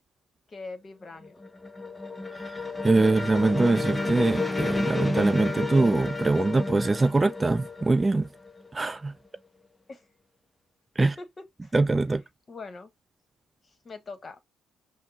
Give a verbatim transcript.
que vibran. Eh, lamento decirte que lamentablemente tu pregunta pues es la correcta. Muy bien. Toca, te toca. Bueno, me toca.